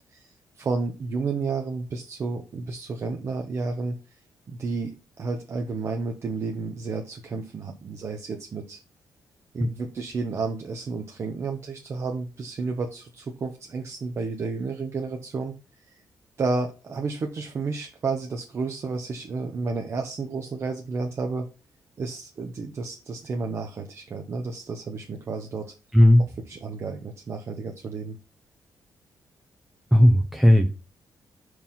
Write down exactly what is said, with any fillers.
Von jungen Jahren bis zu bis zu Rentnerjahren, die halt allgemein mit dem Leben sehr zu kämpfen hatten. Sei es jetzt mit wirklich jeden Abend Essen und Trinken am Tisch zu haben, bis hinüber zu Zukunftsängsten bei der jüngeren Generation. Da habe ich wirklich für mich quasi das Größte, was ich, äh, in meiner ersten großen Reise gelernt habe, ist, äh, die das das Thema Nachhaltigkeit, ne? Das das habe ich mir quasi dort Mhm. auch wirklich angeeignet, nachhaltiger zu leben. Oh, okay.